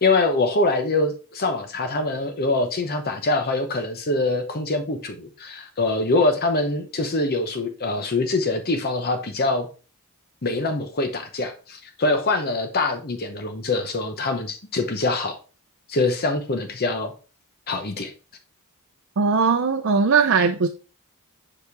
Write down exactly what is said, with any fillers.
因为我后来就上网查，他们如果经常打架的话，有可能是空间不足。呃，如果他们就是有属呃属于自己的地方的话，比较没那么会打架，所以换了大一点的笼子的时候，他们就比较好，就相处的比较好一点。哦哦，那还不